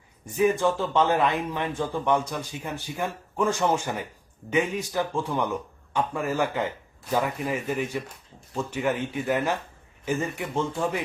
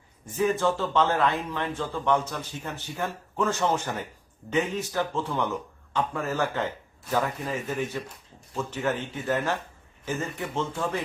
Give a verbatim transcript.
যে যত বালের আইন মাইন যত বালচাল শিখান শিখান, কোনো সমস্যা নেই। ডেইলি স্টার, প্রথম আলো, আপনার এলাকায় যারা কিনা এদের এই যে পত্রিকার ইতি দেয় না, এদেরকে বলতে হবে